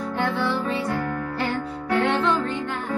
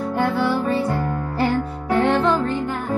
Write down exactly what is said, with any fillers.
every day and every night.